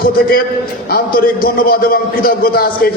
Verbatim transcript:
থেকে আন্তরিক ধন্যবাদ এবং কৃতজ্ঞতা আজকে